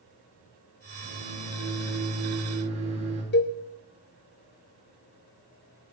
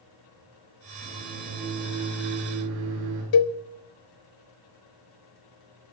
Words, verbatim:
(no speech)